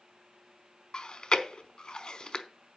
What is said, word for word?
(no speech)